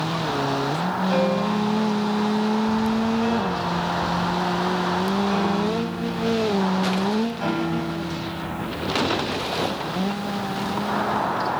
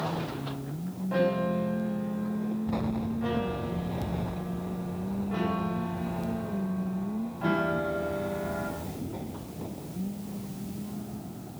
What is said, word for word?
(no speech)